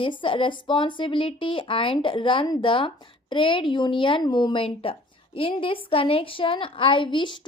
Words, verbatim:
this responsibility and run the trade union movement. In this connection, I wish to